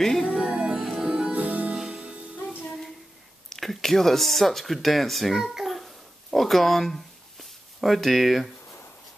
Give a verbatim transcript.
Good girl, that's such good dancing. Oh, gone. Oh dear.